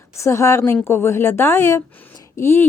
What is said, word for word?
все гарненько виглядає. І